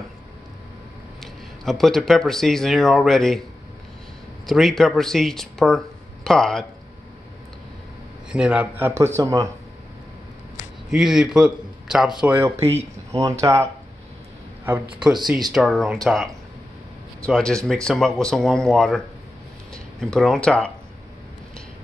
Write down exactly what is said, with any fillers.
I put the pepper seeds in here already. Three pepper seeds per pod. And then I, I put some, uh, usually put topsoil peat on top. I would put seed starter on top. So I just mix them up with some warm water and put it on top.